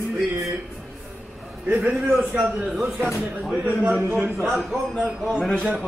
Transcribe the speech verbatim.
İyi. Efendim hoş geldiniz. Hoş geldiniz efendim. Menajer. Menajer.